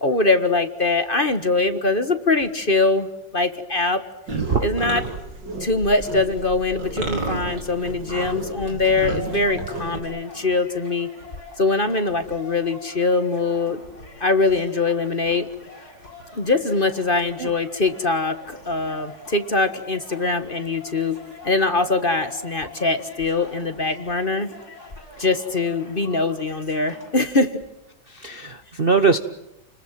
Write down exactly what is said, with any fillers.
or whatever like that. I enjoy it because it's a pretty chill like app. It's not too much doesn't go in, but you can find so many gems on there. It's very calming and chill to me. So when I'm in like a really chill mood, I really enjoy Lemonade just as much as I enjoy TikTok, uh, TikTok, Instagram, and YouTube. And then I also got Snapchat still in the back burner just to be nosy on there. I've noticed